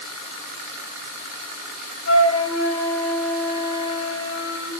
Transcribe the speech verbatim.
(no speech)